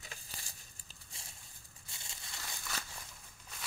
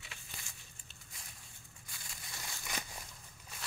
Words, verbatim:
(no speech)